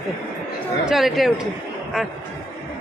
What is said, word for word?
চল এটাই উঠি।